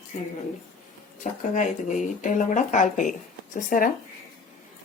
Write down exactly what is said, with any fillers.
చక్కగా ఇదిగో ఇట్టలో కూడా కాలిపోయి చూసారా.